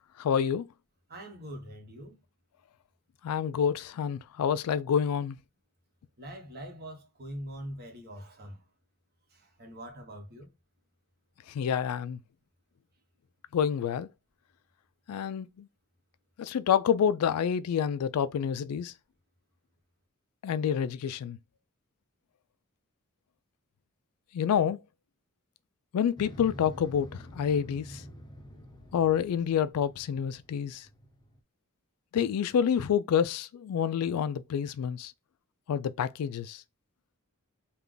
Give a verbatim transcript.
How are you? I am good, and you? I'm good. And how's life going on? Life, life was going on very awesome. And what about you? Yeah, I'm going well. And let's we talk about the I I T and the top universities and in education. You know, when people talk about I I Ts or India tops universities, they usually focus only on the placements or the packages.